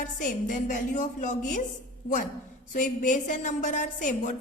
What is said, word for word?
are same, then value of log is one. So if base and number are same, what